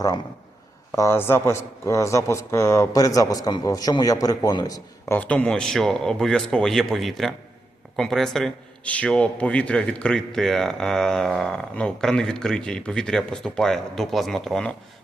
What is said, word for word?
програми. Запуск, запуск, перед запуском, в чому я переконуюсь? В тому, що обов'язково є повітря в компресорі, що повітря відкрите, ну, крани відкриті і повітря поступає до плазматрону.